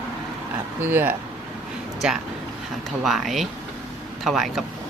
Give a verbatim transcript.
เพื่อจะถวายถวายกับ